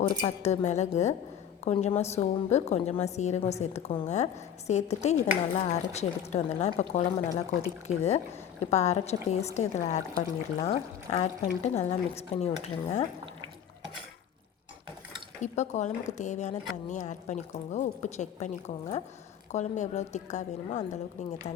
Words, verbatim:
ஒரு பத்து மிளகு, கொஞ்சமாக சோம்பு, கொஞ்சமாக சீரகம் சேர்த்துக்கோங்க. சேர்த்துட்டு இதை நல்லா அரைச்சி எடுத்துகிட்டு வந்துடலாம். இப்போ குழம்பு நல்லா கொதிக்குது. இப்போ அரைச்ச பேஸ்ட்டு இதில் ஆட் பண்ணிடலாம். ஆட் பண்ணிட்டு நல்லா மிக்ஸ் பண்ணி விட்ருங்க. இப்போ குழம்புக்கு தேவையான தண்ணி ஆட் பண்ணிக்கோங்க. உப்பு செக் பண்ணிக்கோங்க. குழம்பு எவ்வளோ திக்காக வேணுமோ அந்தளவுக்கு நீங்கள் தண்ணி